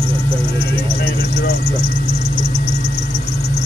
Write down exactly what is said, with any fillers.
Change this shit up.